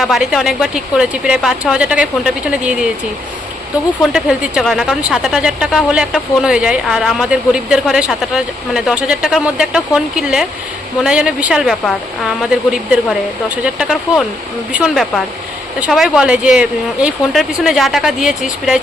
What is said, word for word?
বাড়িতে অনেকবার ঠিক করেছি, প্রায় পাঁচ ছ হাজার টাকায় ফোনটার পিছনে দিয়ে দিয়েছি, তবু ফোনটা ফেলতে ইচ্ছা করে না, কারণ সাত আট হাজার টাকা হলে একটা ফোন হয়ে যায়। আর আমাদের গরিবদের ঘরে সাত আট হাজার মানে দশ হাজার টাকার মধ্যে একটা ফোন কিনলে মনে হয় যেন বিশাল ব্যাপার। আমাদের গরিবদের ঘরে দশ হাজার টাকার ফোন ভীষণ ব্যাপার। তো সবাই বলে যে এই ফোনটার পিছনে যা টাকা দিয়েছিস প্রায়